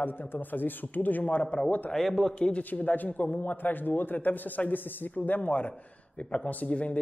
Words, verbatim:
tentando fazer isso tudo de uma hora para outra, aí é bloqueio de atividade em comum um atrás do outro, até você sair desse ciclo demora para conseguir vender